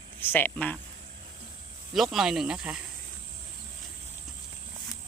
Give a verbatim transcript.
แสบมากลกหน่อยหนึ่งนะคะ